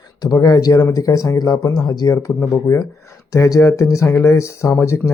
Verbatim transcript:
तर बघा ह्या जी आरमध्ये काय सांगितलं आपण, हा जी आर पूर्ण बघूया. तर ह्या जी आर त्यांनी सांगितलं आहे सामाजिक न्याय